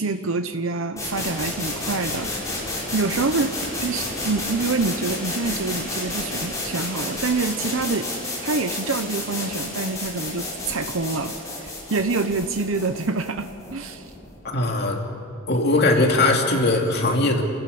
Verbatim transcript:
这些格局啊发展还挺快的。有时候会，你你比如说你觉得你现在觉得你这个是选选好了，但是其他的他也是照着这个方向选，但是他可能就踩空了，也是有这个几率的，对吧？啊、呃，我我感觉他是这个行业的